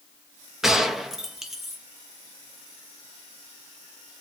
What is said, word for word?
(no speech)